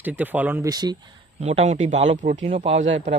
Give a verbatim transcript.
এতে ফলন বেশি, মোটামুটি ভালো প্রোটিনও পাওয়া যায়। প্রায়